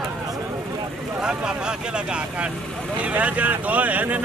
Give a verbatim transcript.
Apa-apa lagi lah kan. Ini aja tuh, ini